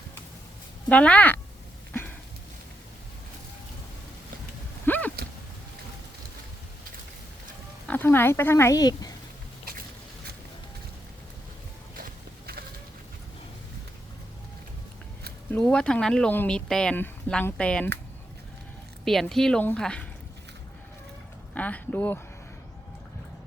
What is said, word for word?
ดอลล่าเอาทางไหนไปทางไหนอีกรู้ว่าทางนั้นลงมีแตนลังแตนเปลี่ยนที่ลงค่ะอ่ะดู